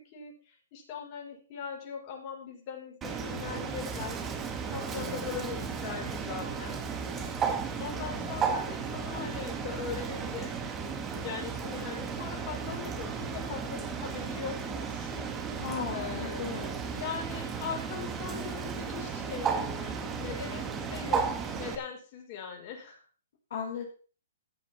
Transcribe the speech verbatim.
ki, işte, onların ihtiyacı yok, aman bizden izlesinler yeter. Onlara böyle güzel bir davranış. Ondan sonra hani, işte, böyle bir yani, hani, sonra bakarız çok fazla samimi yok. Eee, yani, arkamızdan böyle hiçbir şey yok. Nedeni hiçbir şey yok. Nedensiz yani. Anladım.